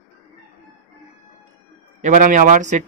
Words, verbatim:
এবার আমি আবার সেট